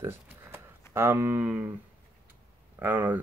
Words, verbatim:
this. Um, I don't know.